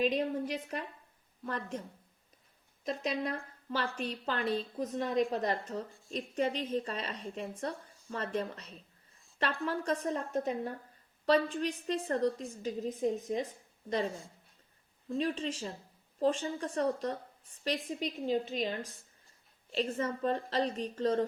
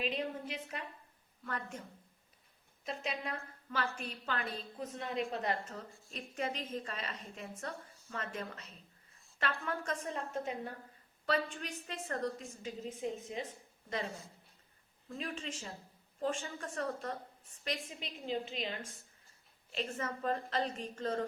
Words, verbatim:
Medium म्हणजेच काय, माध्यम. तर त्यांना माती, पाणी, कुजणारे पदार्थ इत्यादी हे काय आहे, त्यांचं माध्यम आहे. तापमान कसं लागतं त्यांना, पंचवीस ते सदोतीस डिग्री सेल्सिअस दरम्यान. न्यूट्रिशन, पोषण कसं होतं, specific nutrients, example algae, chloro